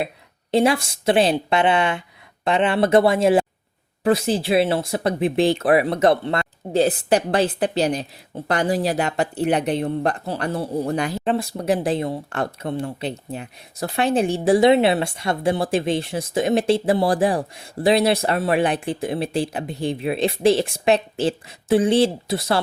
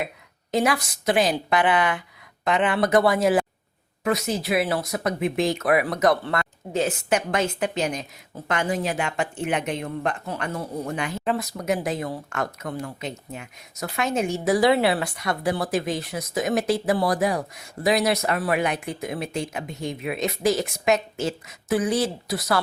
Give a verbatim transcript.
enough strength para para magawa niya lang procedure nung sa pagbe-bake or mag, mag step by step yan eh kung paano niya dapat ilagay yung ba, kung anong uunahin para mas maganda yung outcome ng cake niya. So finally, the learner must have the motivations to imitate the model. Learners are more likely to imitate a behavior if they expect it to lead to some